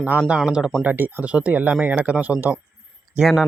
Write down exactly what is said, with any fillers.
நான் தான் ஆனந்தோட பொண்டாட்டி, அந்த சொத்து எல்லாமே எனக்கு தான் சொந்தம். ஏன்னா